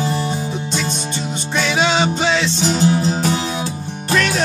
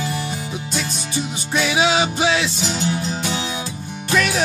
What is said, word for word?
that takes us to this greater place. Greater